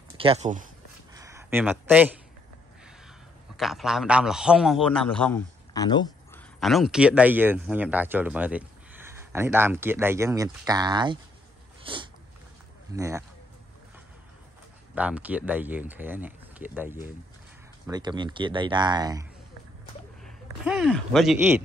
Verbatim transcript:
careful mình mà tê cả fly đam là hong hôn nam là hong à nú à nó kia đây giờ không nhập đà chơi được mới thì anh ấy đàm kia đây giống miền cái nè đàm kia đầy giường thế nè kia đầy giường đây cả miền kia đây đài what you eat